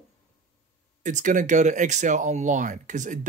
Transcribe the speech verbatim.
it's going to go to Excel Online because it